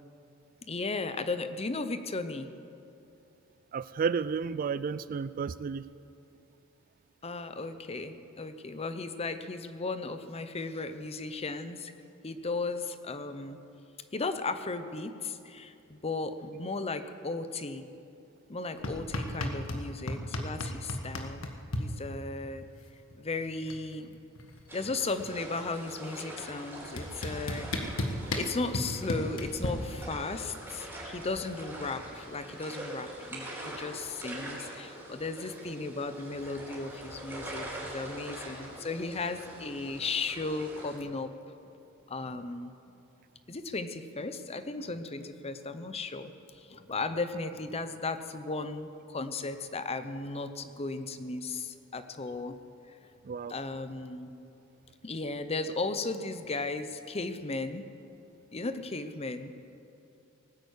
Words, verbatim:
Yeah, I don't know. Do you know Victor Nee? I've heard of him, but I don't know him personally. Ah, okay, okay. Well, he's like he's one of my favorite musicians. He does um he does Afro beats, but more like alti, more like alti kind of music. So that's his style. He's a very there's just something about how his music sounds. It's uh it's not slow, it's not fast. He doesn't do rap, like he doesn't rap. He, he just sings. But there's this thing about the melody of his music. It's amazing. So he has a show coming up. Um, is it twenty first? I think it's on twenty first. I'm not sure. But I'm definitely that's that's one concert that I'm not going to miss at all. Wow. Um, yeah, there's also these guys, cavemen. You know the cavemen?